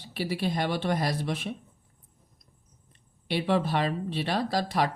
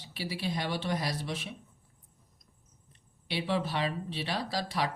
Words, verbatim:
কে দেখে হ্যাভ অথবা হ্যাজ বসে, এরপর ভার্ব যেটা তার থার্ড